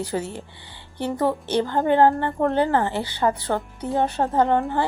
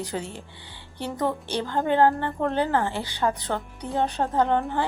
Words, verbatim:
কিছু দিয়ে, কিন্তু এভাবে রান্না করলে না এর স্বাদ সত্যিই অসাধারণ হয়।